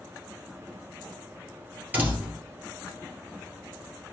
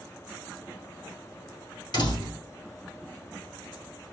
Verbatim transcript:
(no speech)